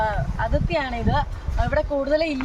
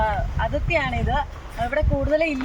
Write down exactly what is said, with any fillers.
അതിർത്തിയാണിത്. ഇവിടെ കൂടുതൽ